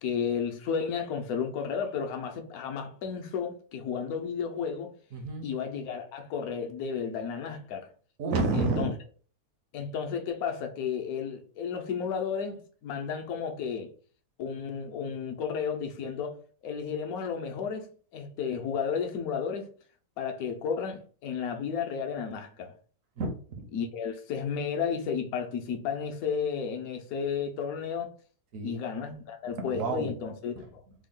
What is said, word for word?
que él sueña con ser un corredor, pero jamás, jamás pensó que jugando videojuegos uh-huh. iba a llegar a correr de verdad en la NASCAR. Uh-huh. Entonces, entonces, ¿qué pasa? Que él, en los simuladores mandan como que un, un correo diciendo, elegiremos a los mejores este, jugadores de simuladores para que corran en la vida real en la NASCAR. Y él se esmera y, se, y participa en ese, en ese torneo sí. y gana, gana el puesto. Wow. Y entonces